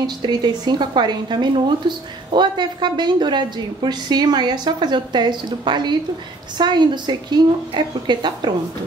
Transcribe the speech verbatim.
de trinta e cinco a quarenta minutos, ou até ficar bem douradinho por cima. Aí é só fazer o teste do palito, saindo sequinho é porque tá pronto.